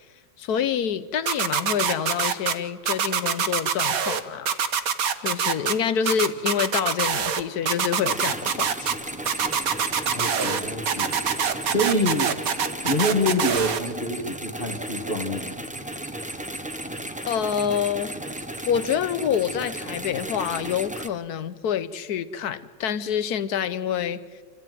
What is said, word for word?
所以，但是也蛮会聊到一些最近工作的状况啊，就是应该就是因为到了这个年纪，所以就是会有这样的话题。所以，你会不会觉得只是看书状态？呃，我觉得如果我在台北的话，有可能会去看，但是现在因为